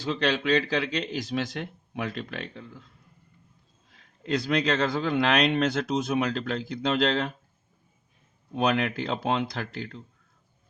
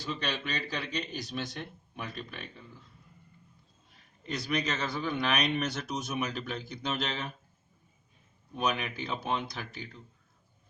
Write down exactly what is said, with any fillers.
इसको कैलकुलेट करके इसमें से मल्टीप्लाई कर दो। इसमें क्या कर सकते हो, नाइन में से टू से मल्टीप्लाई कितना हो जाएगा, one eighty upon thirty two.